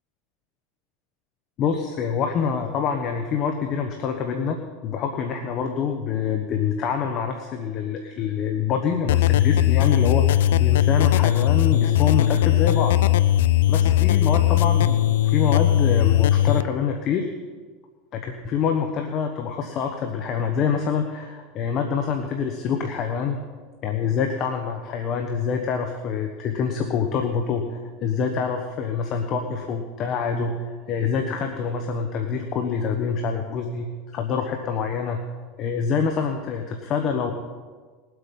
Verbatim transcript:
بُص، هو إحنا طبعًا يعني في مواد كتيرة مشتركة بيننا، بحكم إن إحنا برضه ب بنتعامل مع نفس ال ال ال الbody نفس الجسم يعني اللي هو الإنسان والحيوان جسمهم متركب زي بعض، بس في مواد طبعًا في مواد مشتركة بيننا كتير، لكن في مواد مختلفة بتبقى خاصة أكتر بالحيوانات، زي مثلًا آآ مادة مثلًا بتدرس سلوك الحيوان، يعني إزاي تتعامل مع الحيوان، إزاي تعرف ت تمسكه وتربطه، إزاي تعرف مثلًا توقّفه، تقعّده، آآ إزاي تخدّره مثلًا تخدير كلّي، تخدير مش عارف جزئي، تخدّره في حتّة معيّنة، آآ إزاي مثلًا ت تتفادى لو